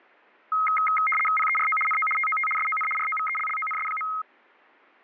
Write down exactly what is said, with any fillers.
(no speech)